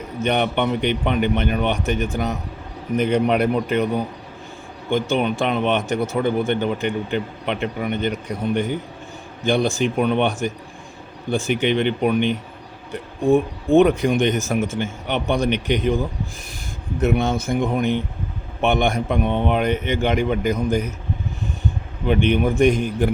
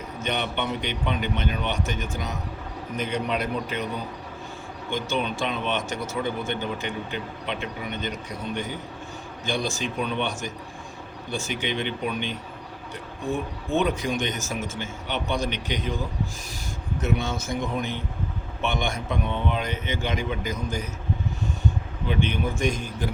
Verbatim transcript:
ਜਾਂ ਭਾਵੇਂ ਕਈ ਭਾਂਡੇ ਮਾਂਜਣ ਵਾਸਤੇ, ਜਿਸ ਤਰ੍ਹਾਂ ਨਿੱਕੇ ਮਾੜੇ ਮੋਟੇ ਉਦੋਂ ਕੋਈ ਧੋਣ ਧਾਣ ਵਾਸਤੇ ਕੋਈ ਥੋੜ੍ਹੇ ਬਹੁਤੇ ਡਵੱਟੇ ਡੁੱਟੇ ਪਾਟੇ ਪੁਰਾਣੇ ਜਿਹੇ ਰੱਖੇ ਹੁੰਦੇ ਸੀ, ਜਾਂ ਲੱਸੀ ਪੁਣਨ ਵਾਸਤੇ ਲੱਸੀ ਕਈ ਵਾਰੀ ਪੁਣਨੀ, ਅਤੇ ਉਹ ਉਹ ਰੱਖੇ ਹੁੰਦੇ ਸੀ ਸੰਗਤ ਨੇ। ਆਪਾਂ ਤਾਂ ਨਿੱਕੇ ਸੀ ਉਦੋਂ। ਗੁਰਨਾਮ ਸਿੰਘ ਹੋਣੀ, ਪਾਲਾ ਸਿੰਘ ਭੰਗਵਾਂ ਵਾਲੇ, ਇਹ ਗਾੜੀ ਵੱਡੇ ਹੁੰਦੇ ਸੀ, ਵੱਡੀ ਉਮਰ ਦੇ ਸੀ।